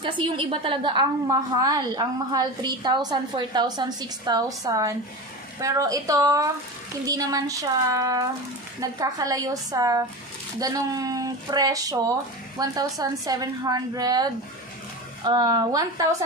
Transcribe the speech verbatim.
Kasi yung iba talaga ang mahal. Ang mahal, three thousand, four thousand, six thousand. Pero ito, hindi naman siya nagkakalayo sa ganong presyo. one thousand seven hundred, uh, one thousand